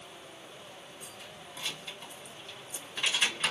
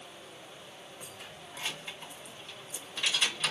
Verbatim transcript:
(no speech)